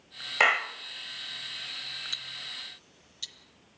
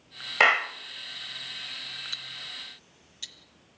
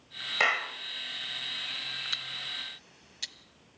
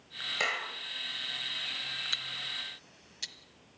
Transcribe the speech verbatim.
(no speech)